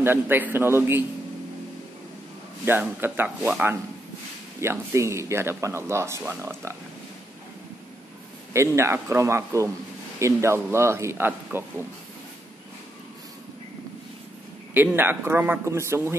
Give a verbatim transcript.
dan teknologi dan ketakwaan yang tinggi di hadapan Allah subhanahu wa taala. Inna akramakum indallahi atqakum. Inna akramakum sungguh